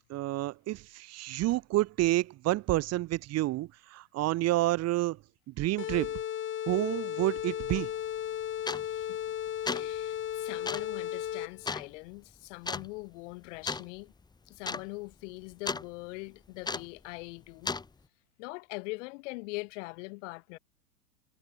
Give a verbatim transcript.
Uh, if you could take one person with you on your uh, dream trip, who would it be? Someone who understands silence, someone who won't rush me, someone who feels the world the way I do. Not everyone can be a traveling partner.